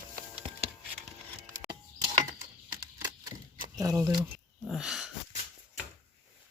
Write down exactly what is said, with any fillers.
That'll do. Ugh.